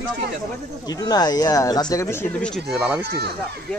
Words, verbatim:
কিছু না, রাত জায়গায় বৃষ্টি বৃষ্টি হচ্ছে, ভালো বৃষ্টি হচ্ছে।